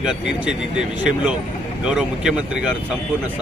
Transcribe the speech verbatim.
తీర్చిదిద్దే విషయంలో గౌరవ ముఖ్యమంత్రి గారు సంపూర్ణ